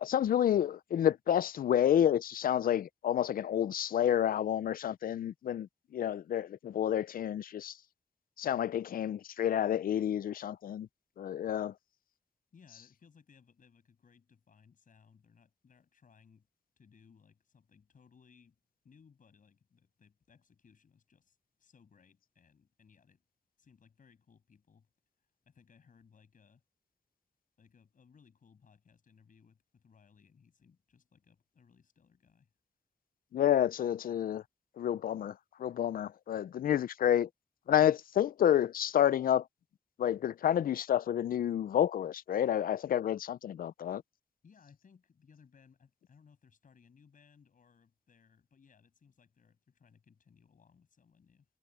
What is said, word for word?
That sounds really in the best way. It just sounds like almost like an old Slayer album or something. When you know, their a couple of their tunes just sound like they came straight out of the eighties or something. But yeah, Yeah, it feels like they have they have like a great defined sound. They're not they're not trying to do like something totally new, but like the, the execution is just so great, and and yet it seems like very cool people. I think I heard like a like a, a really cool podcast interview with with Riley, and he seemed just like a, a really stellar guy. yeah, it's a it's a, a real bummer, real bummer. But the music's great, and I think they're starting up. Like they're trying to do stuff with a new vocalist, right? I, I think I read something about that. Yeah, I think the other band. I, I don't know if they're starting a new band or if they're, but yeah, it seems like they're they're trying to continue along with someone new.